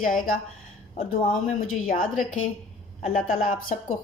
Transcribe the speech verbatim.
जाएगा और दुआओं में मुझे याद रखें। अल्लाह ताला आप सबको